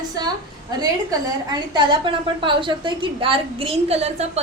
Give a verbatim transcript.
असा red colour आणि त्याला पण आपण पाहू शकतो की डार्क ग्रीन कलरचा